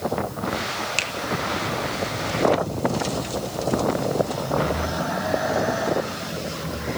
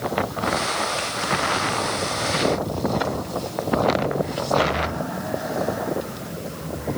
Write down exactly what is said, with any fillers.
(no speech)